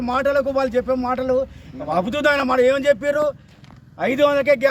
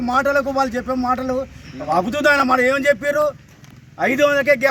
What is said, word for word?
మాటలకు వాళ్ళు చెప్పే మాటలు అబుతుందని మరి ఏమని చెప్పారు ఐదు వందలకే